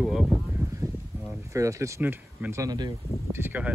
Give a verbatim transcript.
op. Og vi føler os lidt snydt, men sådan er det jo. De skal have